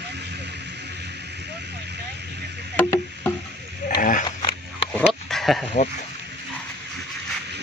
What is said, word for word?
Ah, kurot. Kurot.